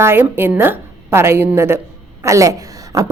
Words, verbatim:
എന്ന് പറയുന്നത് അല്ലേ?